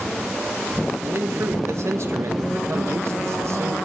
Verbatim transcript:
When intruding this instrument, some instances